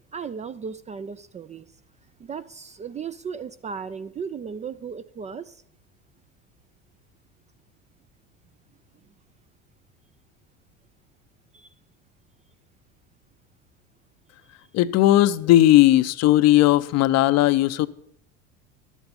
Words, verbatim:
I love those kind of stories. That's they are so inspiring. Do you remember who it was? It was the story of Malala Yousaf,